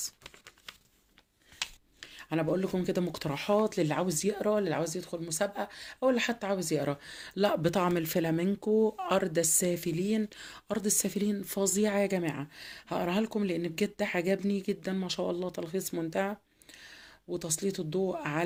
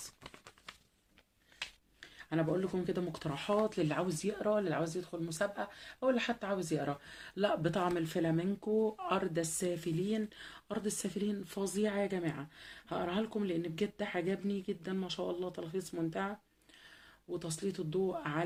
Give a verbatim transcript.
انا بقول لكم كده مقترحات للي عاوز يقرا، للي عاوز يدخل مسابقه او اللي حتى عاوز يقرا. لا، بطعم الفلامنكو، ارض السافلين. ارض السافلين فظيعه يا جماعه، هقراها لكم لان بجد عجبني جدا ما شاء الله. تلخيص منتهى وتسليط الضوء على